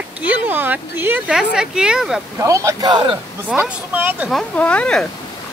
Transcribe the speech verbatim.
Aqui, Luan, aqui, desce aqui. Calma, cara. Você vamos, tá acostumada. Vambora.